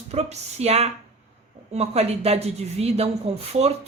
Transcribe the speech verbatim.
propiciar uma qualidade de vida, um conforto